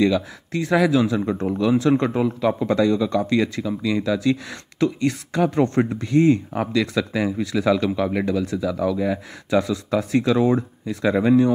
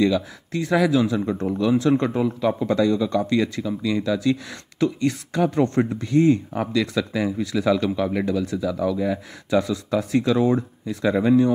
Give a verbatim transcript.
तीसरा है Johnson control. Johnson control तो आपको पता ही होगा, काफ़ी अच्छी कंपनी है हिताची, तो इसका प्रॉफिट भी आप देख सकते हैं पिछले साल के मुकाबले डबल से ज़्यादा हो गया है, चार सौ सतासी करोड़ इसका रेवेन्यू